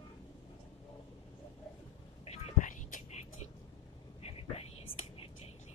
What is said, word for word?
Everybody connected. Everybody is connected.